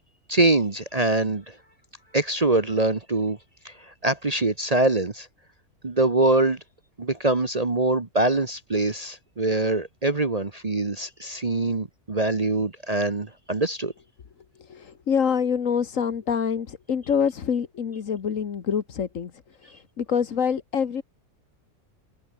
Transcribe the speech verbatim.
change and extrovert learn to appreciate silence, the world becomes a more balanced place where everyone feels seen, valued, and understood. Yeah, you know, sometimes introverts feel invisible in group settings because while every